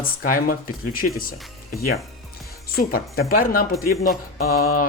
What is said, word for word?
Натискаємо підключитися. Є. Супер. Тепер нам потрібно... А...